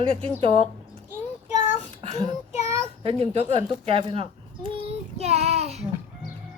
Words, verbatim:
เรียกจิ้งจกจิ้งจกจิ้งจกเห็นจิ้งจกเอิ้นตุ๊กแกพี่น้องตุ๊กแก